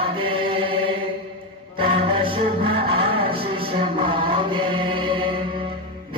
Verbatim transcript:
तव शुभ आशीष मांगे।